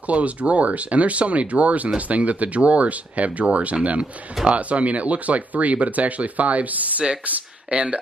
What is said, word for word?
closed drawers, and there's so many drawers in this thing that the drawers have drawers in them. Uh, so I mean, it looks like three, but it's actually five, six, and